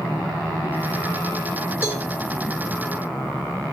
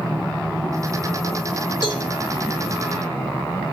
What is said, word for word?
(no speech)